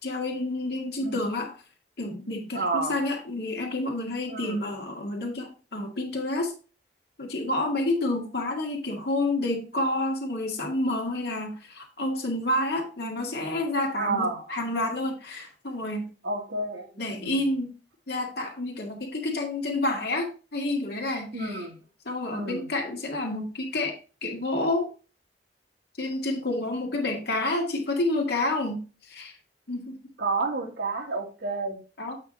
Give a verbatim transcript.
treo lên lên trên tường á, kiểu để cảnh Ờ. xanh á, thì em thấy mọi người hay tìm ở ở đâu chứ? Ở Pinterest. Rồi chị gõ mấy cái từ khóa ra như kiểu home decor, xong rồi summer hay là ocean vibe á, là nó sẽ ra cả một Ờ. hàng loạt luôn. Xong rồi Ok. để in ra tạo như kiểu là cái cái cái tranh tranh vải á, hay in kiểu thế này. Ừ. Xong rồi ở bên Ừ. cạnh sẽ là một cái kệ kệ gỗ. Trên trên cùng có một cái bể cá. Chị có thích nuôi cá không? Có nuôi cá thì ok. Đó.